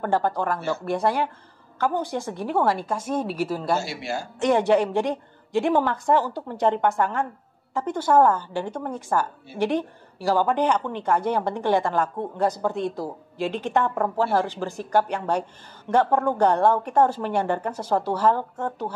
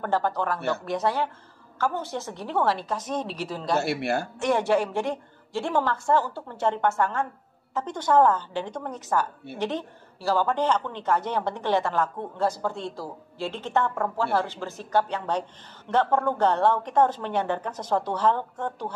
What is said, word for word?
pendapat orang ya. Dok. Biasanya kamu usia segini kok nggak nikah sih, digituin kan? Jaim ya? Iya jaim. Jadi jadi memaksa untuk mencari pasangan, tapi itu salah dan itu menyiksa. Ya. Jadi nggak apa-apa deh, aku nikah aja, yang penting kelihatan laku. Nggak seperti itu. Jadi kita perempuan ya. harus bersikap yang baik. Nggak perlu galau, kita harus menyandarkan sesuatu hal ke Tuhan.